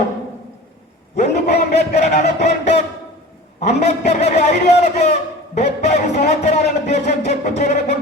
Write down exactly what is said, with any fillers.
ఎందుకు అంబేద్కర్ అని అనుతూ ఉంటాం? అంబేద్కర్ గారి ఐడియాలజీ డెబ్బై సంవత్సరాలను దేశం చెప్పు చెదరకుండా